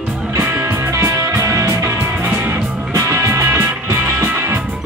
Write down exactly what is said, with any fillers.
(no speech)